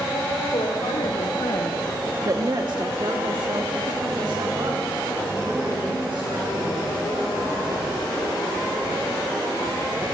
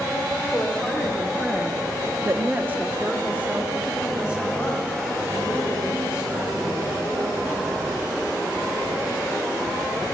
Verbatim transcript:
But next, I found myself in this spot.